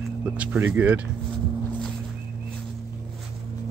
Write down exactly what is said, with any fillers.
Looks pretty good.